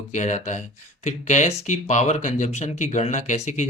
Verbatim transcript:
किया जाता है। फिर गैस की पावर कंजप्शन की गणना कैसे की